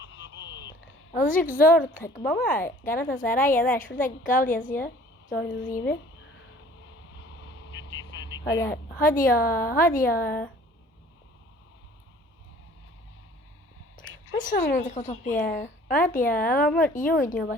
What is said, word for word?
Azıcık zor takım ama Galatasaray yener. Şurada Gal yazıyor. Gördüğünüz gibi. Hadi hadi ya, hadi ya. Nasıl oynadık o topu ya? Abi ya, adamlar iyi oynuyor bak.